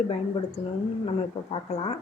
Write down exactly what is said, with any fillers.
பயன்படுத்தணும்னு நம்ம இப்போ பார்க்கலாம்.